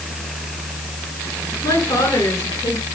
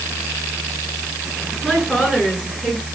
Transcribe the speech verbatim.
My father takes